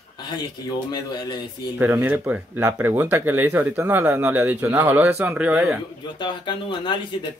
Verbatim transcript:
Ay, es que yo me duele decirlo. Pero mire pues, la pregunta que le hice ahorita no, la, no le ha dicho no, nada, solo se sonrió yo, ella. Yo, yo estaba sacando un análisis de